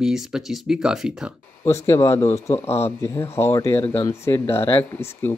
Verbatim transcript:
बीस पच्चीस भी काफ़ी था। उसके बाद दोस्तों आप जो है हॉट एयर गन से डायरेक्ट इसके